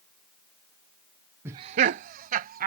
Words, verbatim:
(no speech)